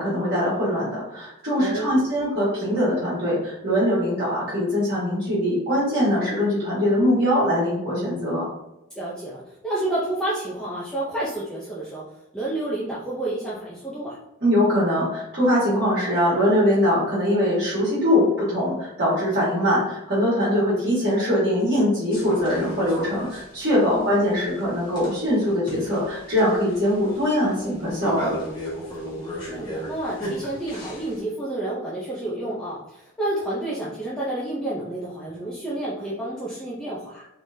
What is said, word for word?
可能会带来混乱的。重视创新和平等的团队，轮流领导啊，可以增强凝聚力。关键呢是根据团队的目标来灵活选择。了解了。那要是遇到突发情况啊，需要快速决策的时候，轮流领导会不会影响反应速度啊？嗯有可能突发情况时啊，轮流领导可能因为熟悉度不同导致反应慢。很多团队会提前设定应急负责人或流程，确保关键时刻能够迅速的决策，这样可以兼顾多样性和效率。pilot a vehicle for the worst together. 那提前定好应急负责人，我感觉确实有用啊。那团队想提升大家的应变能力的话，有什么训练可以帮助适应变化？